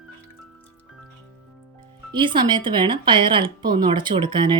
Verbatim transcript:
ഈ സമയത്ത് വേണം പയർ അല്പം ഒന്ന് ഉടച്ചു കൊടുക്കാനായിട്ട്.